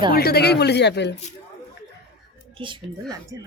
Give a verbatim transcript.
উল্টো দেখেই বলেছি আপেল। কি সুন্দর লাগছে।